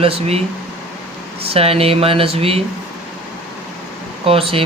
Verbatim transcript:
plus B, sign A minus B, cos A